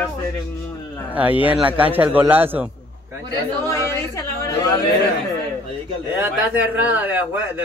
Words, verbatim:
Ahí en la cancha el golazo. Por eso voy a irse a la hora de... Ella está cerrada de afuera.